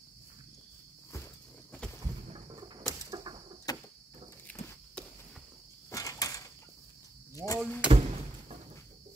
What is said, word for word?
Wolu.